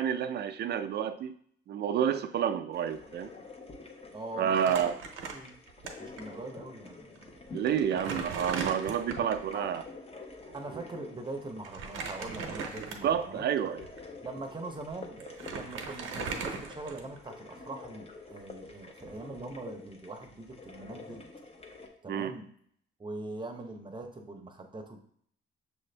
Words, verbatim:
اللي احنا عايشينها دلوقتي الموضوع لسه طالع من قريب، فاهم؟ اه ليه يا عم؟ المهرجانات دي طلعت وانا انا فاكر بدايه المهرجانات. هقول لك بالظبط. ايوه لما كانوا زمان لما كنا بنشتغل الاغاني بتاعت الافراح في الايام اللي هم الواحد بيجي في المناسبه تمام ويعمل المراتب والمخدات